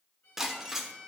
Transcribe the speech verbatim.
(no speech)